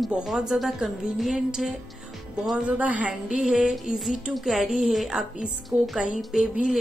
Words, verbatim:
बहुत ज़्यादा कन्वीनियंट है, बहुत ज़्यादा हैंडी है, इजी टू कैरी है। आप इसको कहीं पे भी